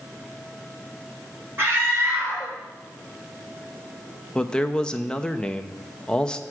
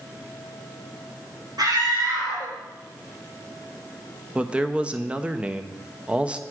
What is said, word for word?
But there was another name, also